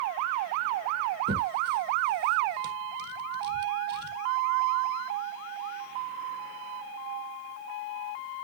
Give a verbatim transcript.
(no speech)